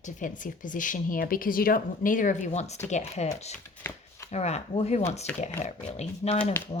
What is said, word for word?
defensive position here because you don't, neither of you wants to get hurt. All right, well, who wants to get hurt, really? Nine of